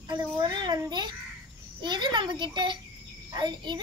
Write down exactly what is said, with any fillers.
அந்த உரல் வந்து இது நம்ம கிட்ட இது